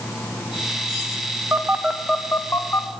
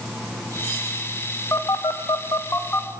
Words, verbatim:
(no speech)